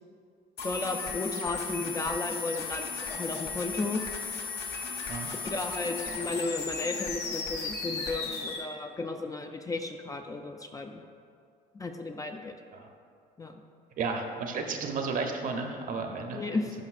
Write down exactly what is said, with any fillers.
Dollar pro Tag, die da bleiben wollen, gerade halt auf dem Konto. Oder halt meine, meine Eltern müssen natürlich für den Wirken oder genau so eine Invitation Card oder sowas schreiben. Eins von den beiden geht. Ja. Ja, man stellt sich das mal so leicht vor, ne? Aber am Ende. Nee.